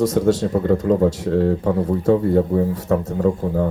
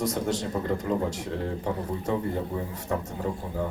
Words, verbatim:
Serdecznie pogratulować panu wójtowi. Ja byłem w tamtym roku na